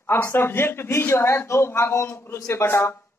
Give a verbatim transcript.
अब सब्जेक्ट भी जो है दो भागों में क्रूज से बटा,